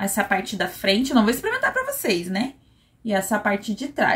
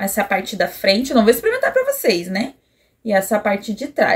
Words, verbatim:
essa parte da frente, eu não vou experimentar pra vocês, né? E essa parte de trás.